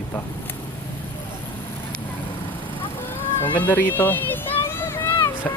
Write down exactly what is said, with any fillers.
Ito. So, ang ganda rito.